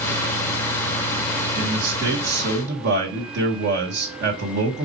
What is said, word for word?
In the states so divided, there was, at the local